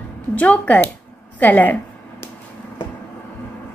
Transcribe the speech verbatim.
Joker, color.